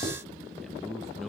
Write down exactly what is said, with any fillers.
Yeah, move, no